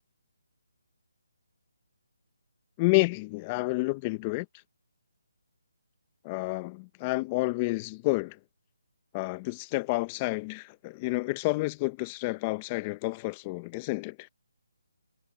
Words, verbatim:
Maybe I will look into it. Um, I'm always good uh, to step outside. uh, You know, it's always good to step outside your comfort zone, isn't it?